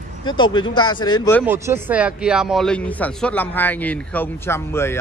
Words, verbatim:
Tiếp tục thì chúng ta sẽ đến với một chiếc xe Kia Morning sản xuất năm hai nghìn không trăm mười